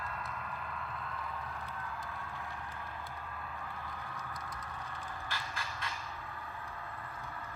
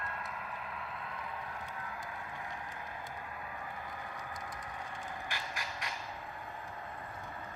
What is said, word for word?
(no speech)